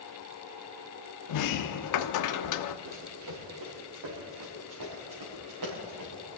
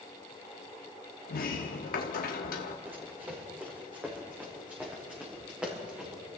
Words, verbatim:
(no speech)